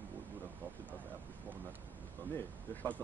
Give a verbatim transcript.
Wo, wo der Graf den das abgesprochen hat. Nee, der Schatz